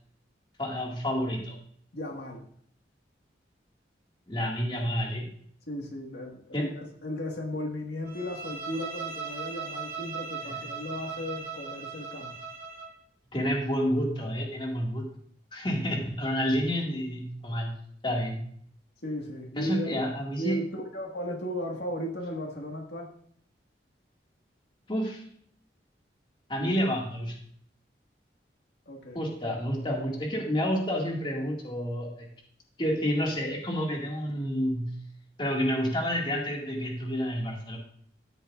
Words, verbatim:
fa- favorito? Yamal. Lamine Yamal, ¿eh? Sí, sí, el, el ¿Quién? des- el desenvolvimiento y la soltura con la que juega Yamal sin preocupación lo hace comerse el campo. Tienes buen gusto, ¿eh? Tienes buen gusto. Ronaldinho y Yamal, está bien. Sí, sí. Eso ¿Y es que a, a el, mí y el sí, tuyo, cuál es tu jugador favorito en el Barcelona actual? puf, a mí Lewandowski. Ok. Me gusta, me gusta mucho. Es que me ha gustado siempre mucho. eh, Quiero decir, no sé, es como que tengo un... Pero que me gustaba desde antes de que estuviera en el Barcelona.